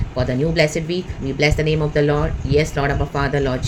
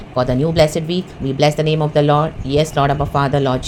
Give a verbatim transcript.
for the new blessed week. We bless the name of the Lord. Yes, Lord, our Father, Lord